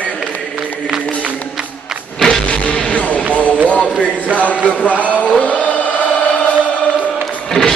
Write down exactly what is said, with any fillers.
No more war pigs have the power.